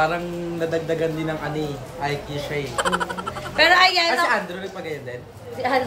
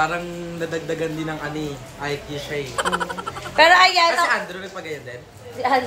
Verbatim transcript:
Parang nadagdagan din ng ani, I Q siya eh. Pero ayan. Kasi Andrew nagpagayon din? Si Andrew.